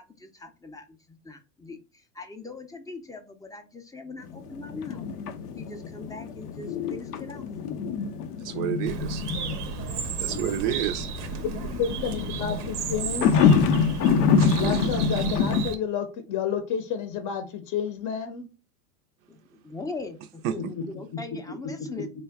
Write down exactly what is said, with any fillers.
was just talking about just now. I didn't go into detail, but what I just said when I opened my mouth, you just come back and just finished it off. That's what it is. That's what it is. Can I say your, lo- your location is about to change, ma'am? Go ahead. Okay, I'm listening.